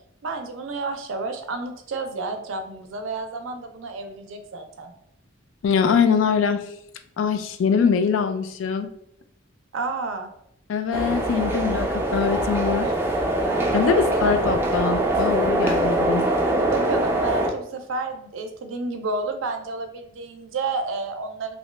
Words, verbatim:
Bence bunu yavaş yavaş anlatacağız ya etrafımıza veya zaman da buna evrilecek zaten. Ya aynen öyle. Ay yeni bir mail almışım. Aa, Evet yeni bir mülakat davetim var. Hem de bir startup'tan. Oo, geldim. yok, belki bu sefer istediğin gibi olur. Bence olabildiğince e, onların